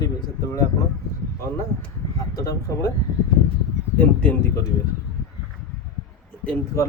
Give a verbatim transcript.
ସେତେବେଳେ ଆପଣ କ'ଣ ନା ହାତଟାକୁ ସବୁବେଳେ ଏମିତି ଏମିତି କରିବେ। ଏମିତି